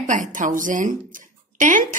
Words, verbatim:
by one thousand, ten